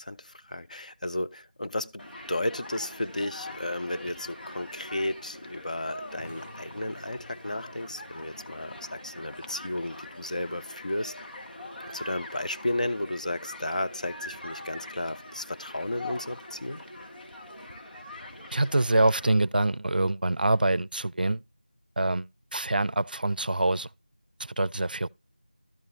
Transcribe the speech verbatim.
Interessante Frage. Also und was bedeutet es für dich, ähm, wenn du jetzt so konkret über deinen eigenen Alltag nachdenkst, wenn du jetzt mal sagst, in der Beziehung, die du selber führst, kannst du da 'n Beispiel nennen, wo du sagst: „Da zeigt sich für mich ganz klar das Vertrauen in unserer Beziehung?“ Ich hatte sehr oft den Gedanken, irgendwann arbeiten zu gehen, ähm, fernab von zu Hause. Das bedeutet sehr viel